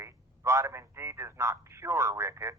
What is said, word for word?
Vitamin D does not cure rickets.